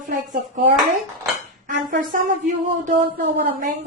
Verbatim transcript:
flakes of garlic. And for some of you who don't know what a mango